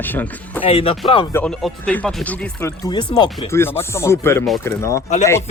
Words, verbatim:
Ej, naprawdę, on od tutaj patrzy z drugiej strony, tu jest mokry. Tu jest super mokry, no. Ale od